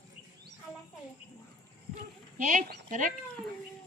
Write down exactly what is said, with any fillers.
Hey, correct.